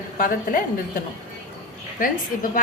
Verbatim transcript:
பதத்தில் நிறுத்தணும் ஃப்ரெண்ட்ஸ். இப்போ